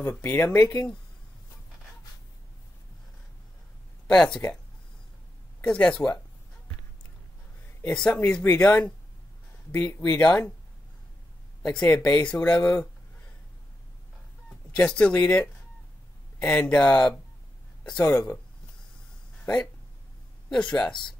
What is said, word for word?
of a beat I'm making. But that's okay. Because guess what? If something needs to be done, be redone, like say a bass or whatever, just delete it and uh, start over. Right? No stress.